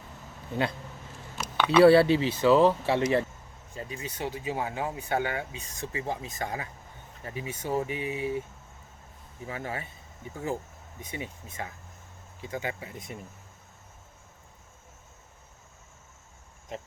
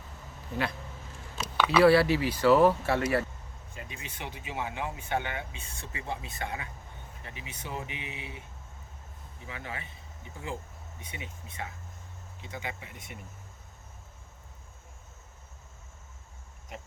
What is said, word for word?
Nah, iyo jadi bisa kalau jadi jadi bisa tuju mana, misalnya bisa supi buat misal nah. Jadi bisa di di mana eh? Di perut, di sini misal. Kita tepek di sini.